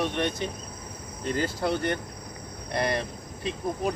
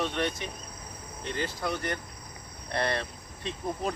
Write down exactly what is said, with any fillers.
রয়েছে। এই রেস্ট হাউসের ঠিক উপর